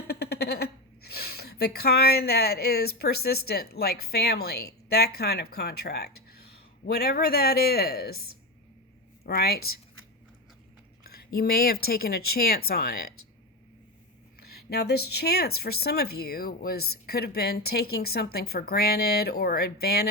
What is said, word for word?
The kind that is persistent, like family, that kind of contract. Whatever that is, right? You may have taken a chance on it. Now, this chance for some of you was could have been taking something for granted or advantage